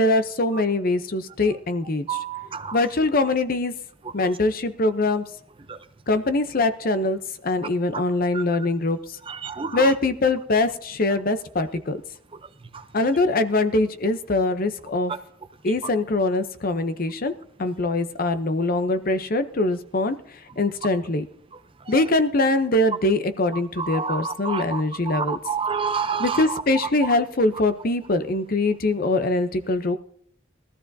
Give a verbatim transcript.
There are so many ways to stay engaged. Virtual communities, mentorship programs, company Slack channels, and even online learning groups where people best share best particles. Another advantage is the risk of asynchronous communication. Employees are no longer pressured to respond instantly. They can plan their day according to their personal energy levels. This is especially helpful for people in creative or analytical roles